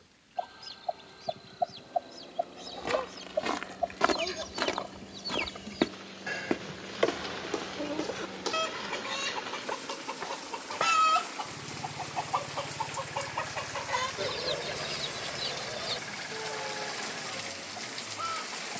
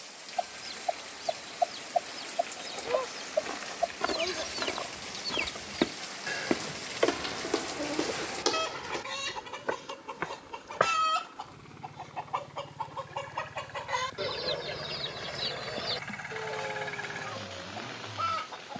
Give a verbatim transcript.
(no speech)